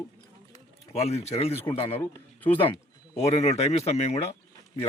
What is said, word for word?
వాళ్ళు చర్యలు తీసుకుంటా అన్నారు. చూద్దాం, ఓ రెండు రోజులు టైం ఇస్తాం మేము కూడా.